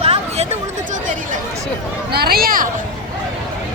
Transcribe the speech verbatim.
எது விழுந்துச்சோ தெரியல. நிறையா